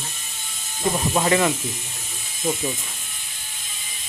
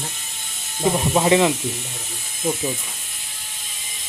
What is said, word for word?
ते भाड्यानं आणते. Okay okay.